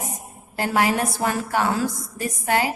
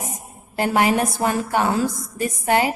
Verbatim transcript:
When minus one comes this side,